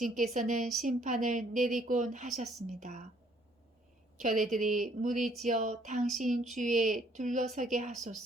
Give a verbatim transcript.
주께서는 심판을 내리곤 하셨습니다. 결례들이 무리지어 당신 주위에 둘러서게 하소서.